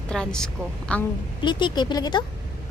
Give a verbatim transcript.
Transco. Ang pliti kay pila gito?